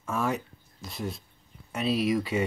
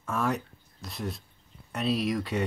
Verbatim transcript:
Hi, this is Any U K